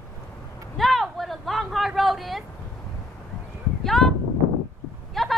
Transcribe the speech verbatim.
know what a long hard road is? Y'all